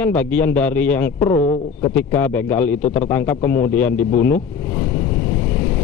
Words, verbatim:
Kan bagian dari yang pro ketika begal itu tertangkap kemudian dibunuh,